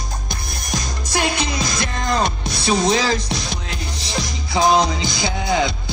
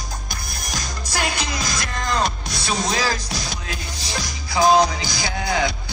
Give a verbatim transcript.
Taking me down, so where's the place? Calling a cab.